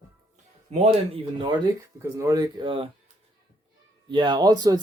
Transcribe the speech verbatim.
more than even Nordic, because Nordic, uh, yeah, also it's